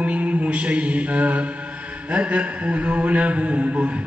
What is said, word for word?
منه شيئا أتأخذونه بهتانا